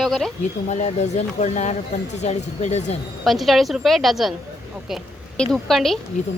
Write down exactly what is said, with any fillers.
वगैरे ही तुम्हाला डझन पडणार पंचेचाळीस रुपये डझन. पंचेचाळीस रुपये डझन. ओके. ही धूपकांडी ही